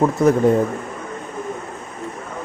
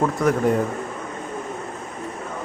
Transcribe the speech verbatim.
கொடுத்தது கிடையாது.